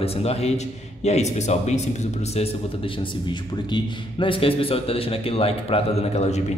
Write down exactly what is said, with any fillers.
fortalecendo a rede. E é isso, pessoal, bem simples o processo. Eu vou estar deixando esse vídeo por aqui. Não esquece, pessoal, de estar deixando aquele like para estar dando aquela ajuda